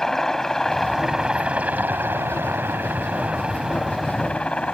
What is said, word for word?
(no speech)